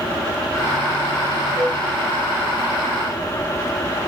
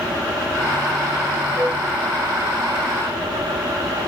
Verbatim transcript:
(no speech)